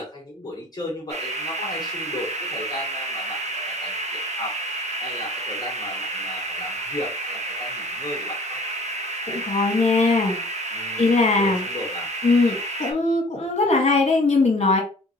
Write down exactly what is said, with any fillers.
hay những buổi đi chơi như vậy nó có hay xung đột cái thời gian mà bạn dành cho việc học hay là cái thời gian mà bạn phải làm việc hay là thời gian nghỉ ngơi của bạn không? Cũng có nha. Ừm, Ý là xung đột à? ừm, cũng cũng rất là hay đấy, như mình nói